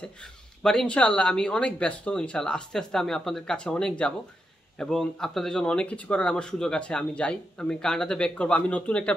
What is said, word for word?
But ইনশাআল্লাহ আমি অনেক ব্যস্ত, ইনশাআল্লাহ আস্তে আস্তে আমি আপনাদের কাছে অনেক যাব এবং আপনাদের জন্য অনেক কিছু করার আমার সুযোগ আছে। আমি যাই, আমি কানাডাতে ব্যাক করবো। আমি নতুন একটা